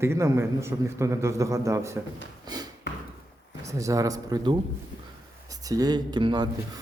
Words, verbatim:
тинами, ну, щоб ніхто не здогадався. Зараз пройду з цієї кімнати